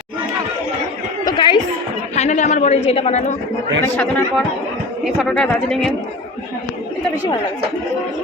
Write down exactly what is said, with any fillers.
তো guys finally আমার বড় যেটা বানালো অনেক সাধনার পর এই ফটোটা দার্জিলিংয়ের এটা বেশি ভালো লাগছে।